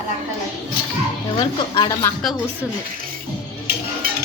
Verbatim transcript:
ఎవరికి ఆడ మా అక్క కూర్చుంది.